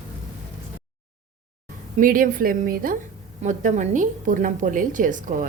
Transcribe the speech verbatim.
Medium flame మీద మొత్తం అన్ని పూర్ణం పోలీలు చేసుకోవాలి.